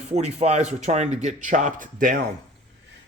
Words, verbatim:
forty-fives were trying to get chopped down.